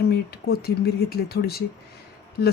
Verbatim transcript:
मीठ, कोथिंबीर घेतली थोडीशी, लसूण